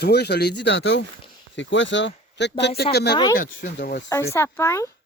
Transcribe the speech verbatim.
Tu vois, je te l'ai dit tantôt. C'est quoi ça? Check, ben, check ta caméra quand tu filmes, ça va se faire. Un sapin.